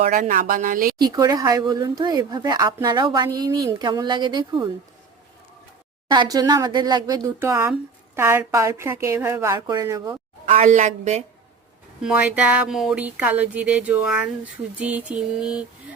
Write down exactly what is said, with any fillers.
বড়া না বানালে কি করে হয় বলুন তো? এভাবে আপনারাও বানিয়ে নিন, কেমন লাগে দেখুন। তার জন্য আমাদের লাগবে দুটো আম, তার পাল্পটাকে এভাবে বার করে নেব। আর লাগবে ময়দা, মৌরি, কালো জিরে, জোয়ান, সুজি, চিনি,